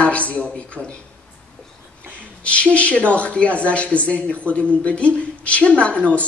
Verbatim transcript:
ارزیابی کنیم، چه شناختی ازش به ذهن خودمون بدیم، چه معناست